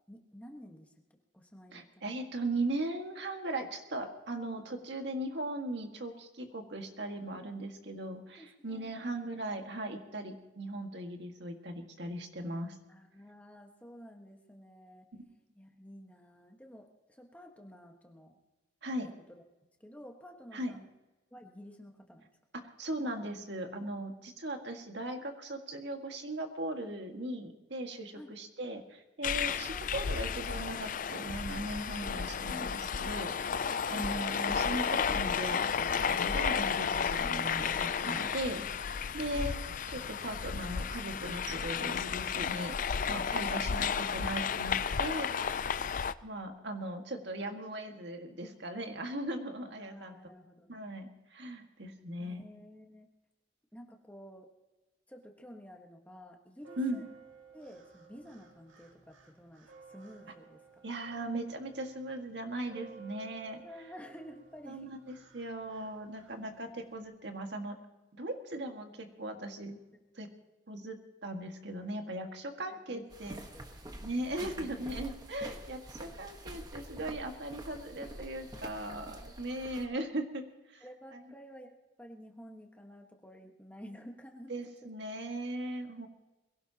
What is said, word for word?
何年でしたっけ、お住まいになったの？えっとにねんはんぐらい、ちょっとあの途中で日本に長期帰国したりもあるんですけど、にねんはんぐらい、はい、行ったり、日本とイギリスを行ったり来たりしてます。ああ、そうなんですね。いや、いいなあ。でも、そのパートナーとのはい、ことなんですけど、パートナーはい。さんはイギリスの方なんですか？あ、そうなんです。あの、実は私、大学卒業後、シンガポールに、で就はい。職して、で、シンガポールが一番長くてななねんはんぐらいしたんですけど、あの、その時に出会った方がアメリカ人だったので、で、ちょっとパートナーの家族の都合でイギリスに、まあ、滞在しないといけないってなって、まあ、あの、ちょっとやむを得ずですかね、あの、あやさんああ、と。なるほど。はい。ですへね。え。なんかこう、ちょっと興味あるのが、イギリスっうん。てそのビザの関係とかってどうなんですか？スムーズですか？いやー、めちゃめちゃスムーズじゃないですね。ああ、やっぱそうなんり。ですよ。なかなか手こずってます。あの、ドイツでも結構私、手こずったんですけどね。やっぱ役所関係って、ね、ですよね。役所関係ってすごい当たり外れというか、ねえ。こればっかりはやっぱり日本にかなうところないのかなって。ですね。